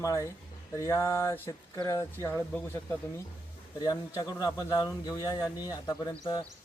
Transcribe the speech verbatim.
माळ आहे। तर या शेतकऱ्याची हळद बघू शकता तुम्ही। तर यांच्याकडून आपण जाणून घेऊया यांनी आतापर्यंत